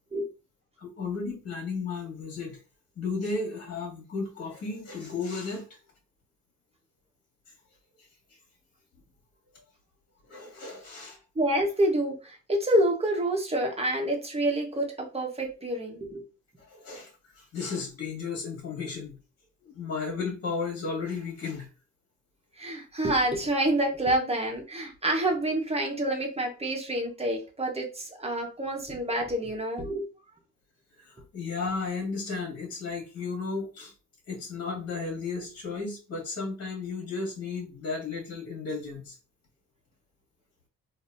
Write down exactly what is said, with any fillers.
I'm already planning my visit. Do they have good coffee to go with it? Yes, they do. It's a local roaster and it's really good a perfect pairing. This is dangerous information. My willpower is already weakened. Ah, join the club then. I have been trying to limit my pastry intake, but it's a constant battle, you know. Yeah, I understand. It's like, you know, it's not the healthiest choice, but sometimes you just need that little indulgence.